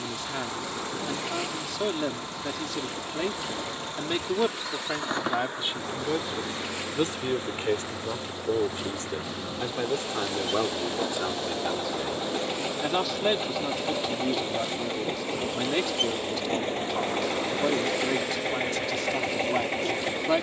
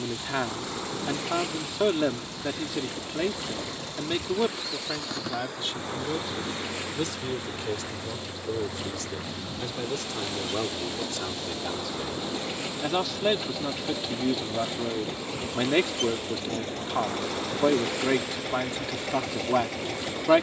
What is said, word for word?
in his hand, and found him so limp that he said he could plait him, and make a whip so Frank could drive the sheep and goat with. This view of the case did not at all please them, as by this time they well knew what sound their guns made. As our sledge was not fit to use on rough roads, my next work was to empty casks, for it was great to find such a stock of wax, for I